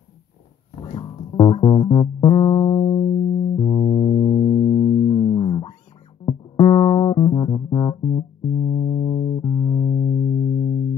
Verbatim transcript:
(no speech)